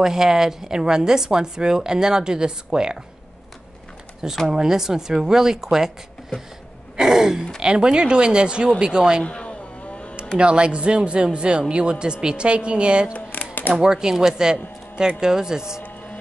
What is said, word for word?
Go ahead and run this one through, and then I'll do the square. So just want to run this one through really quick. And when you're doing this, you will be going, you know, like zoom, zoom, zoom. You will just be taking it and working with it. There it goes. It's